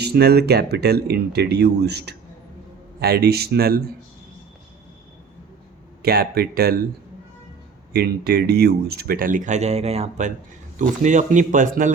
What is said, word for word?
Additional capital introduced. Additional capital introduced बेटा लिखा जाएगा यहाँ पर। तो उसने जो अपनी पर्सनल